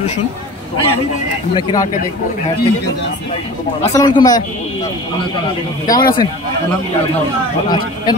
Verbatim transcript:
রসুন আমরা কিনা আটকে দেখবো ভাইয়ের থেকে। আসসালামু আলাইকুম ভাই, কেমন আছেন? আচ্ছা